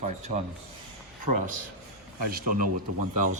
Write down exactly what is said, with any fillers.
five ton press. I just don't know what the one thousand